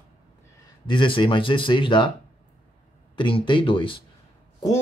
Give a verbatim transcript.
dezesseis mais dezesseis dá trinta e dois.